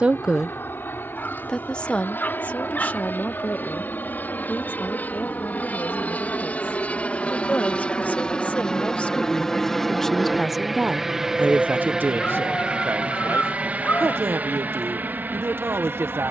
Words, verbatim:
so good that the sun seemed to shine more brightly, and its light fell upon the hills in every place, and the birds seemed to sing more sweetly when she was passing by. "If such a dear children," cried his wife, "what ever you do, do it always just after